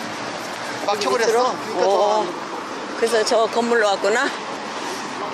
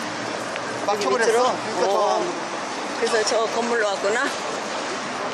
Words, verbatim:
맞춰버렸어. 그래서 저 건물로 왔구나.